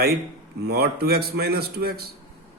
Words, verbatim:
Write mod two x minus two x.